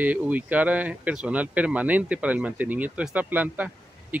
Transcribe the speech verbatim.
eh, ubicar personal permanente para el mantenimiento de esta planta y